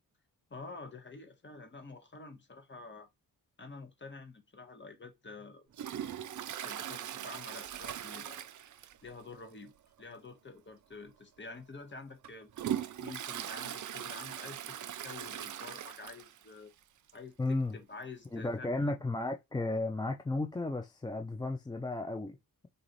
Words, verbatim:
اه دي حقيقة فعلا. لا مؤخرا بصراحة انا مقتنع ان بصراحة الايباد آه، والتليفونات بصفة عامة لا بصراحة ليه- ليها دور رهيب، ليها دور تقدر ت- تست... يعني انت دلوقتي عندك آه، ممكن يبقى عندك شغل، عندك عايز تتكلم تتفرج، عايز آه، عايز امم تكتب، عايز ت- يبقى تعمل. كأنك معاك معاك نوتة بس ادفانسد بقى قوي.